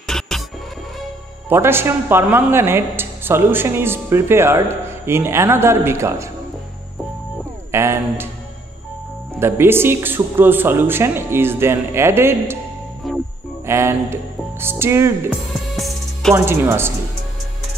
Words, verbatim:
Potassium permanganate solution is prepared in another beaker, and the basic sucrose solution is then added and stirred continuously.